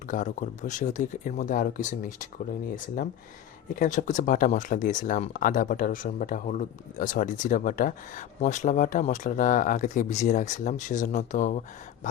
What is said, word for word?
গাঢ় করবো, সেহেতু এর মধ্যে আরও কিছু মিক্সড করে নিয়েছিলাম। এখানে সব কিছু বাটা মশলা দিয়েছিলাম, আদা বাটা, রসুন বাটা, হলুদ সরি জিরা বাটা, মশলা বাটা। মশলাটা আগে থেকে ভিজিয়ে রাখছিলাম, সেজন্য তো